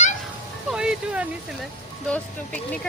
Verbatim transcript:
ওইটো আনিছিলে দোস্ত পিকনিক